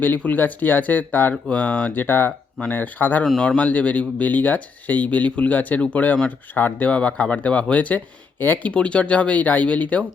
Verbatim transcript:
বেলি ফুল গাছটি আছে তার যেটা মানে সাধারণ নর্মাল যে বেলি বেলি গাছ সেই বেলি ফুল গাছের উপরে আমার সার দেওয়া বা খাবার দেওয়া হয়েছে। একই পরিচর্যা হবে এই রাই বেলিতেও।